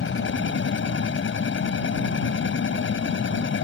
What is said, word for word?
(no speech)